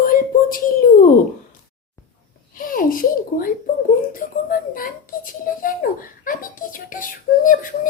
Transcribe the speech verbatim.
গল্প ছিল। হ্যাঁ, সেই গল্প গ্রন্থগুলোর নাম কি ছিল জানো? আমি কিছুটা শুনে শুনে